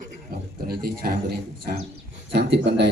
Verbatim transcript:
ตัวนี้ที่ช้างตัวนี้ช้างช้างติดบันได